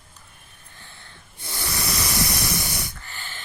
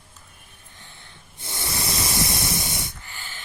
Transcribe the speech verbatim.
(no speech)